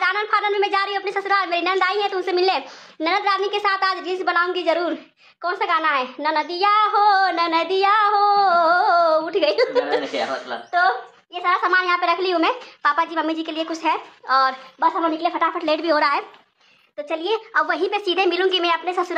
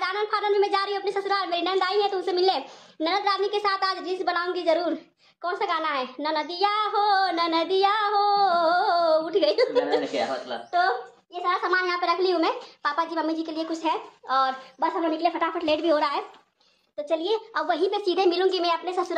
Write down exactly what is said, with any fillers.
जानन फानन में मैं जा रही हूँ अपने ससुराल। मेरी ननद आई है तो उनसे मिलने। ननद रानी के साथ आज रील्स बनाऊंगी जरूर। कौन सा गाना है? ननदिया हो ननदिया हो, उठ गई तो ये सारा सामान यहाँ पे रख ली हूँ मैं। पापा जी मम्मी जी के लिए कुछ है और बस हम लोग निकले फटाफट, लेट भी हो रहा है। तो चलिए अब वहीं पे सीधे मिलूंगी मैं अपने ससुराल।